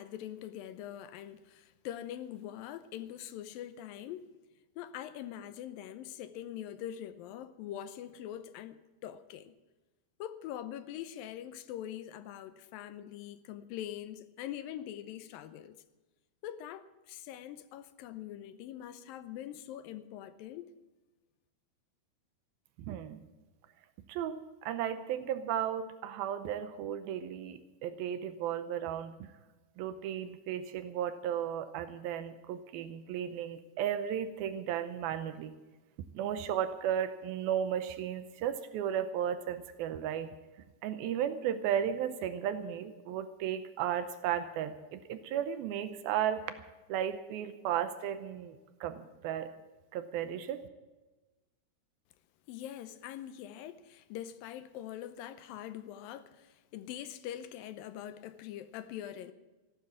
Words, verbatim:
gathering together and turning work into social time. Now, I imagine them sitting near the river, washing clothes and talking. We're probably sharing stories about family, complaints, and even daily struggles. So, that sense of community must have been so important. Hmm. True, and I think about how their whole daily uh, day revolve around routine, fetching water, and then cooking, cleaning, everything done manually. No shortcut, no machines, just pure efforts and skill, right? And even preparing a single meal would take hours back then. It, it really makes our life feel fast in compar- comparison. Yes, and yet, despite all of that hard work, they still cared about appre- appearance.